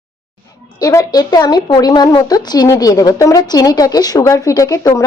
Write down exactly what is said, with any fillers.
এবার এতে আমি পরিমাণ মতো চিনি দিয়ে দেবো। তোমরা চিনিটাকে সুগার ফ্রিটাকে তোমরা